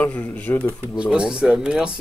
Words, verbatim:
jeu de football au monde. Je pense que c'est la meilleure